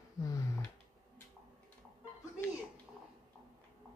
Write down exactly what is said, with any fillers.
Hmm.